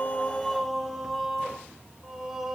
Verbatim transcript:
(no speech)